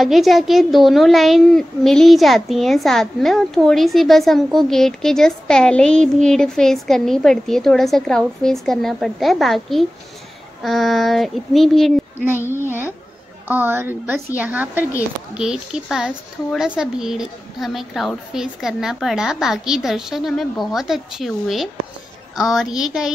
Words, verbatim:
आगे जाके दोनों लाइन मिल ही जाती हैं साथ में, और थोड़ी सी बस हमको गेट के जस्ट पहले ही भीड़ फेस करनी पड़ती है, थोड़ा सा क्राउड फेस करना पड़ता है, बाकी आ, इतनी भीड़ नहीं है। और बस यहाँ पर गेट गेट के पास थोड़ा सा भीड़ हमें क्राउड फेस करना पड़ा, बाकी दर्शन हमें बहुत अच्छे हुए। और ये गाइस